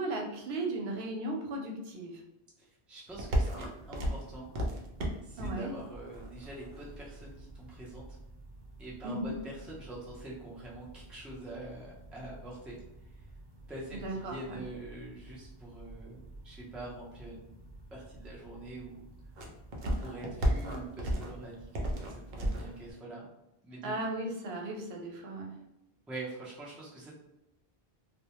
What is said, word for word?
La clé d'une réunion productive. Je pense que ce qui est important, c'est ouais. d'avoir euh, déjà les bonnes personnes qui t'ont présentes. Et par mmh. bonnes personnes, j'entends celles qui ont vraiment quelque chose à, à apporter. Pas celles qui viennent euh, juste pour, euh, je sais pas, remplir une partie de la journée ou pour être vue, parce que l'on a dit que ça pourrait dire qu'elle soit là. Mais donc, ah oui, ça arrive ça des fois, ouais. Ouais, franchement, je pense que ça,